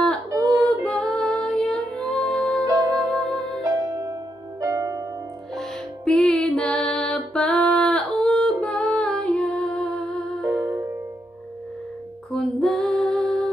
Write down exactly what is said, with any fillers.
ubaya, pinapaubaya ko na.